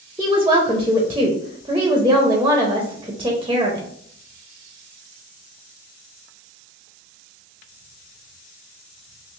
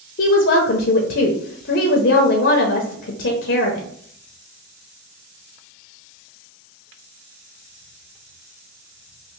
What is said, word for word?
He was welcome to it, too, for he was the only one of us that could take care of it.